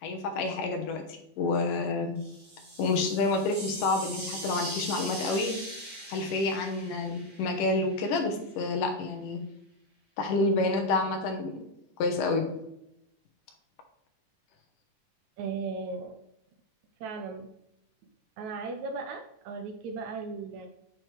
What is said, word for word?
هينفع في أي حاجة دلوقتي و ومش زي ما قُلت لِك مش صعب إن أنتِ حتى لو ما عندكيش معلومات أوي خلفية عن المجال وكده، بس لأ يعني تحليل البيانات ده عامةً كويس أوي. آآ فعلًا. أنا عايزة بقى أورّيكِ بقى ال